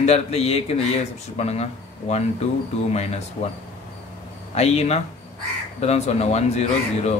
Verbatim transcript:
இந்த இடத்துல ஏக்கு இந்த ஏவை சப்ஸ்டிட் பண்ணுங்க. One two two minus one. Aina இப்போ தான் சொன்னேன் ஒன் ஜீரோ ஜீரோ